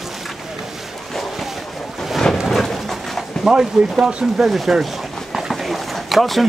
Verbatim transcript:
Mike, we've got some visitors. Got some